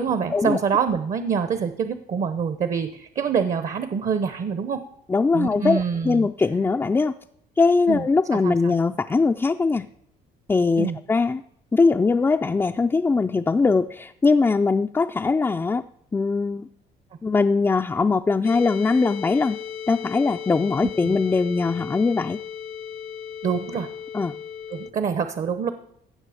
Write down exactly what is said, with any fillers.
đúng hông bạn? Xong rồi sau đó mình mới nhờ tới sự trợ giúp của mọi người, tại vì cái vấn đề nhờ vả nó cũng hơi ngại mà, đúng hông? Đúng rồi, với lại thêm Ừm. một chuyện nữa bạn biết hông? Cái, ơ, Ừm, lúc sao, mà sao, mình sao? nhờ vả người khác á nha, thì Ừm. thật ra á, ví dụ như với bạn bè thân thiết của mình thì vẫn được, nhưng mà mình có thể là á, ừm, mình nhờ họ một lần, hai lần, năm lần, bảy lần, đâu phải là đụng mỗi chuyện mình đều nhờ họ như vậy. Đúng rồi, Ờ. đúng, cái này thật sự đúng luôn.